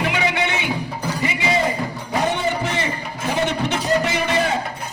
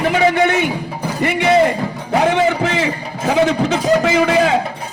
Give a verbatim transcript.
நிமிடங்களில் இங்கே வரவேற்பு நமது புதுக்கோட்டையுடைய